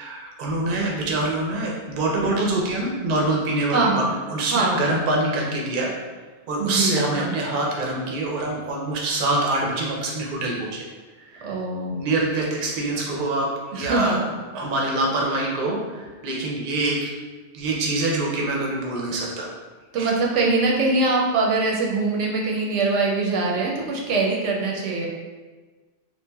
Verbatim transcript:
उन्होंने बेचारियों ने water bottles होती है ना नॉर्मल पीने वाली, हाँ, उसमें हाँ, गर्म पानी करके दिया और उससे हमने अपने हाथ गर्म किए और हम ऑलमोस्ट सात आठ बजे वापस अपने होटल पहुंचे। नियर डेथ एक्सपीरियंस को आप या हमारी लापरवाही को, लेकिन ये ये चीज़ है जो कि मैं कभी भूल नहीं सकता। तो मतलब कहीं ना कहीं आप अगर ऐसे घूमने में कहीं नियर बाय भी जा रहे हैं तो कुछ कैरी करना चाहिए।